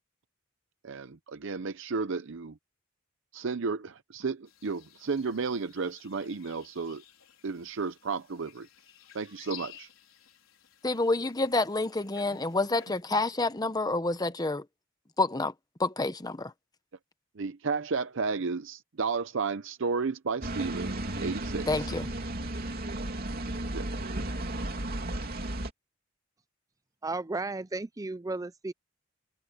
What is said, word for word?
And again, make sure that you send your send, you know, send your mailing address to my email so that it ensures prompt delivery. Thank you so much. Stephen, will you give that link again? And was that your Cash App number or was that your book num book page number? The Cash App tag is dollar sign stories by Stephen eighty-six. Thank you. All right. Thank you, Brother Steve.